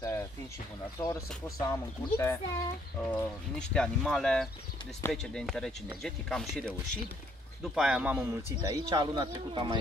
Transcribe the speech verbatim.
fiind și vânător, să pot să am în curte uh, niște animale de specie de interes cinegetic. Am și reușit. După aia m-am înmulțit aici. Luna trecută am mai